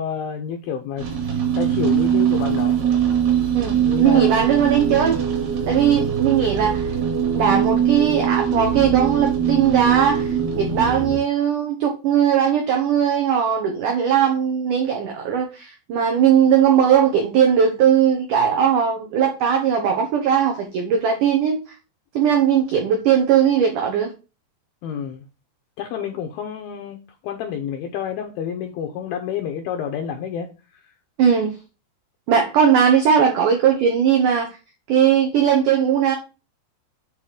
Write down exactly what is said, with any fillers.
Ờ, như kiểu mà tài xỉu như như của bạn nói. Ừ. Mình nghĩ bạn đừng có nên chơi. Tại vì mình nghĩ là đã một cái áp họ kỳ công lập trình ra biết bao nhiêu chục người, bao nhiêu trăm người họ đứng ra để làm nên cái nữa rồi, mà mình đừng có mơ mà kiếm tiền được từ cái họ lập ra thì họ bỏ công sức ra, họ phải kiếm được lại tiền chứ, chứ mình mình kiếm được tiền từ cái việc đó được. Ừ. Chắc là mình cũng không quan tâm đến mấy cái trò này đâu, tại vì mình cũng không đam mê mấy cái trò đỏ đen lắm ấy kìa. Ừ. Bạn còn bạn thì sao, bạn có cái câu chuyện gì mà cái cái lần chơi ngủ nào?